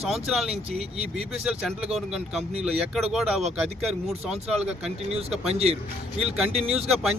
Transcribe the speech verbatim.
సంవత్సరాల నుంచి ఈ బీపీసీఎల్ సెంట్రల్ గవర్నమెంట్ కంపెనీలో ఎక్కడ కూడా ఒక అధికారి మూడు సంవత్సరాలుగా కంటిన్యూస్గా పనిచేయరు. వీళ్ళు కంటిన్యూస్గా పని